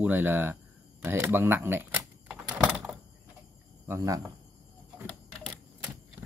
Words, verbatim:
Khu này là, là hệ băng nặng này, băng nặng.